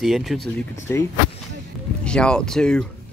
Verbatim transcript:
The entrance, as you can see. Shout out to